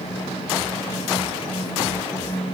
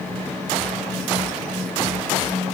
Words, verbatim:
(no speech)